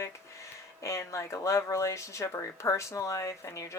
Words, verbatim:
in like a love relationship or your personal life, and you're